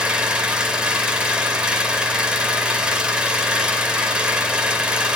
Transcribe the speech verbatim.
(no speech)